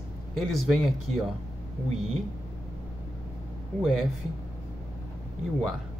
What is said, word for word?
eles vêm aqui, ó, o I, o F e o A.